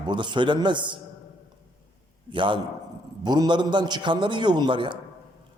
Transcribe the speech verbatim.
Burada söylenmez. Ya burunlarından çıkanları yiyor bunlar ya.